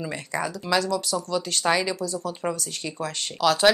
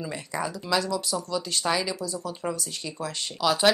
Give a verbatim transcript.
no mercado. Mais uma opção que eu vou testar e depois eu conto pra vocês o que, que eu achei. Ó,